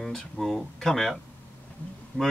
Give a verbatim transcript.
and we'll come out,